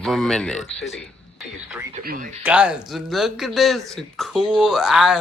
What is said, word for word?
For a minute. Guys, look at this cool ass